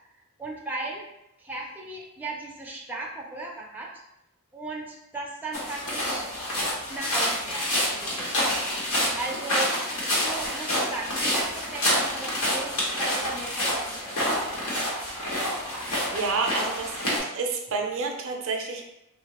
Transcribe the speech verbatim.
Und weil Kathy ja diese starke Röhre hat und das dann praktisch nach außen geht. Also, so muss man sagen, ja, also das ist bei mir tatsächlich